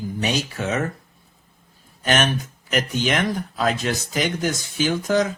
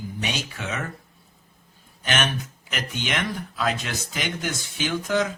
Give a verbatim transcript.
maker, and at the end I just take this filter